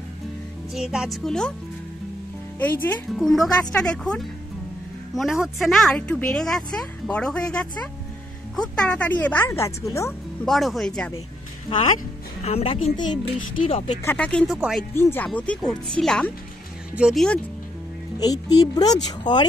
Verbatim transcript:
যে গাছগুলো, এই যে কুমড়ো গাছটা দেখুন, মনে হচ্ছে না আর একটু বেড়ে গেছে, বড় হয়ে গেছে। খুব তাড়াতাড়ি এবার গাছগুলো বড় হয়ে যাবে। আর আমরা কিন্তু এই বৃষ্টির অপেক্ষাটা কিন্তু কয়েকদিন যাবতই করছিলাম, যদিও এই তীব্র ঝড়